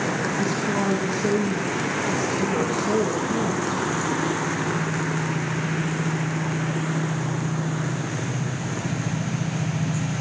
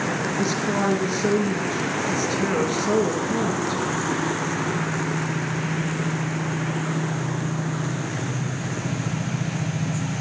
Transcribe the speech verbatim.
as far the same as to your soul comes.